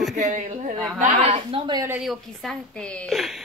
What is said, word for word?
Porque, ajá, no, hombre, yo le digo, quizás este